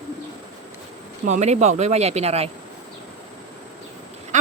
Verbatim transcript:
หมอไม่ได้บอกด้วยว่ายายเป็นอะไร